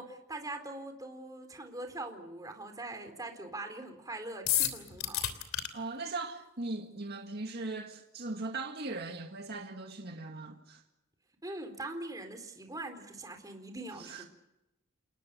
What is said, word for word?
大家都都唱歌跳舞，然后在在酒吧里很快乐，气氛很好。哦，那像你你们平时就怎么说，当地人也会夏天都去那边吗？嗯，当地人的习惯就是夏天一定要去。